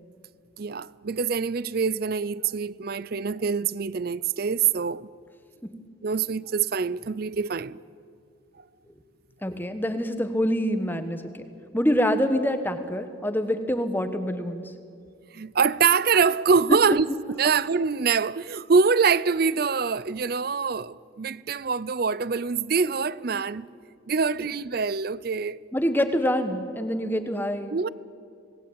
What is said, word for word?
Yeah, because any which ways, when I eat sweet, my trainer kills me the next day. So no sweets is fine, completely fine. Okay, the, this is the holy madness. Okay, would you rather be the attacker or the victim of water balloons? Attacker, of course. I would never. Who would like to be the, you know, victim of the water balloons? They hurt, man. They hurt real well. Okay. But you get to run and then you get to hide.